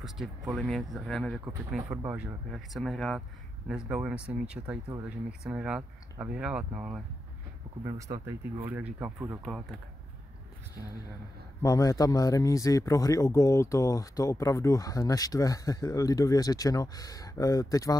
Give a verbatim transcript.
prostě podle mě hrajeme jako pěkný fotbal, že chceme hrát, nezbavujeme se míče tady tohle, takže my chceme hrát a vyhrávat, no ale pokud budeme dostávat tady ty góly, jak říkám, furt dokola, tak prostě nevyhráme. Máme tam remízy, prohry o gól, to, to opravdu naštve, lidově řečeno. Teď vám